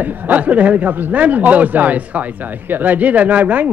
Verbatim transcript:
That's where the helicopters landed in oh, those sorry, days. sorry, sorry, sorry. But I did, and I rang